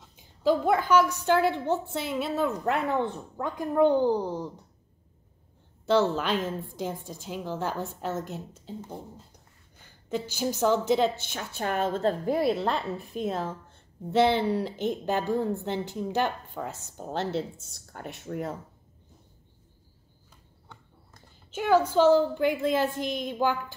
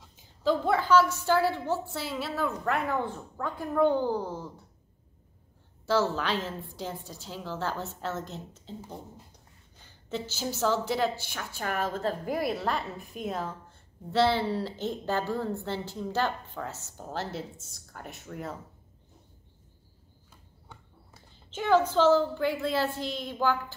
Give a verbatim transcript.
The warthogs started waltzing and the rhinos rock and rolled. The lions danced a tango that was elegant and bold. The chimps all did a cha-cha with a very Latin feel. Then eight baboons then teamed up for a splendid Scottish reel. Gerald swallowed bravely as he walked